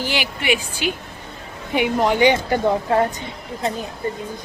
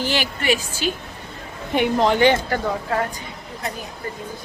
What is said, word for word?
নিয়ে একটু এসছি এই মলে একটা দরকার আছে, এখানে একটা জিনিস